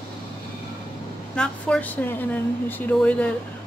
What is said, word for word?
not forcing it, and then you see the way that